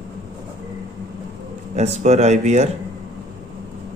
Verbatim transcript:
As per I B R,